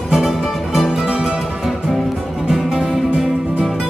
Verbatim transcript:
(no speech)